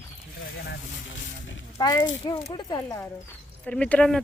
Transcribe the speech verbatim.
पाय घेऊन कुठे चालला अरे? तर मित्रांनो